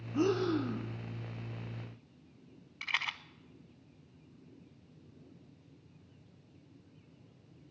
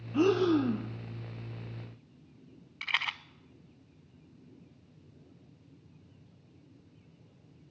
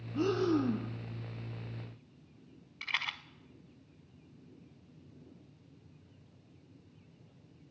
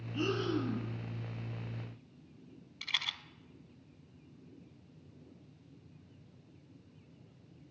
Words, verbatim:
(no speech)